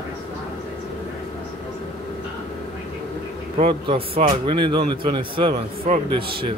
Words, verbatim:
What the fuck? We need only twenty-seven. Fuck this shit.